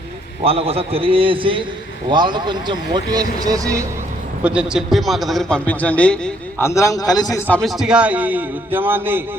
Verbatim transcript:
వాళ్ళకు ఒకసారి తెలియజేసి వాళ్ళని కొంచెం మోటివేషన్ చేసి కొంచెం చెప్పి మాకు దగ్గరికి పంపించండి. అందరం కలిసి సమిష్టిగా ఈ ఉద్యమాన్ని